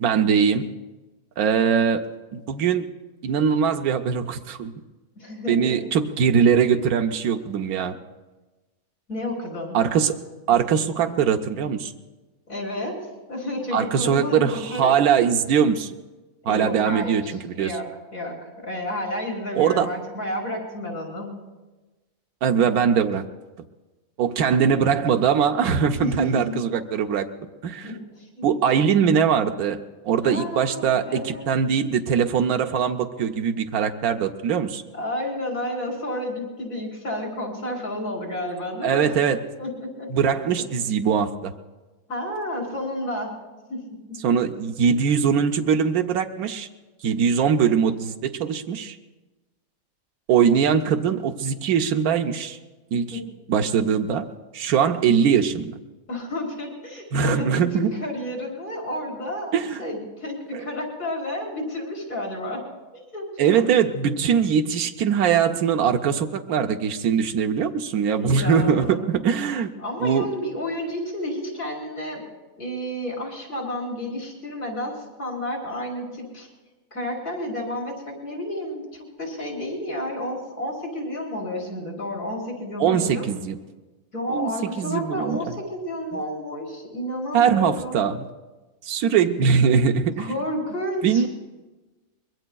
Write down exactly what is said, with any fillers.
Ben de iyiyim. Ee, bugün inanılmaz bir haber okudum. Beni çok gerilere götüren bir şey okudum ya. Ne okudun? Arka, Arka Sokakları hatırlıyor musun? Evet. Arka Çocukluğumuzun Sokakları hala dizileri. izliyor musun? Hala Yok, devam ediyor hayır. çünkü biliyorsun. Yok, yok. Ee, hala izlemiyorum Orada artık. Bayağı bıraktım ben onu. Ay, ve ben de bıraktım. O kendini bırakmadı ama ben de Arka Sokakları bıraktım. Bu Aylin mi ne vardı? Orada ilk Ha, başta ekipten değil de telefonlara falan bakıyor gibi bir karakterdi, hatırlıyor musun? aynen aynen. Sonra gitgide yükseldi, komiser falan oldu galiba, değil Evet, mi? evet. Bırakmış diziyi bu hafta. Ha, sonunda. Sonra yedi yüz onuncu bölümde bırakmış. yedi yüz on bölüm o dizide çalışmış. Oynayan kadın otuz iki yaşındaymış ilk başladığında. Şu an elli yaşında. Abi, yani bütün kariyerini orada şey, tek bir karakterle bitirmiş galiba. Evet, evet, bütün yetişkin hayatının arka sokaklarda geçtiğini düşünebiliyor musun ya? Bu, Ya. Ama yani bu bir oyuncu için de hiç kendini e, aşmadan, geliştirmeden standart aynı tip karakterle devam etmek, ne bileyim, çok da şey değil ya. On- 18 yıl mı oluyor şimdi? Doğru, on sekiz yıl boyunca. on sekiz yıl. Ya on arka sekiz yıl sokaklar boyunca. on sekiz yıl mı olmuş? Her İnanamıyorum. hafta sürekli. Korkunç. bin